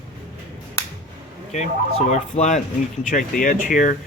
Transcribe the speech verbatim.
Okay, so we're flat, and you can check the edge here.